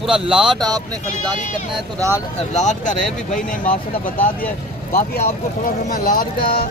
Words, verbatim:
पूरा लाट आपने खरीदारी करना है तो लाट का रेट भी भाई ने माशाल्लाह बता दिया। बाकी आपको थोड़ा सा मैं लाट का